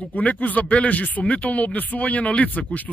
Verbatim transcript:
Колку некој забележи сомнително однесување на лица кои што